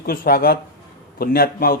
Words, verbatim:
को स्वागत। पुण्यात्मा